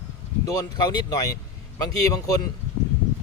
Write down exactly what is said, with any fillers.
โดนเขานิดหน่อยบางทีบางคน